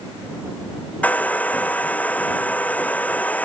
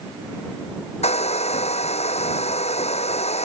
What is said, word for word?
(no speech)